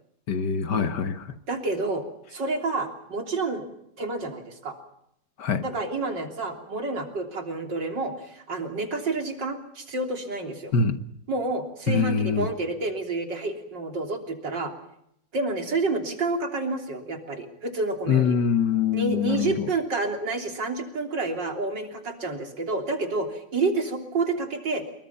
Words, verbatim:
えー、はいはいはい。だけど、それがもちろん手間じゃないですか。はい。だから今のやつは漏れなく多分どれもあの寝かせる時間必要としないんですよ。うん、もう炊飯器にボンって入れて水入れて、はい、もうどうぞって言ったら、でもね、それでも時間はかかりますよ、やっぱり。普通の米より。にじゅっぷんかないしさんじゅっぷんくらいは多めにかかっちゃうんですけど、だけど、入れて速攻で炊けて、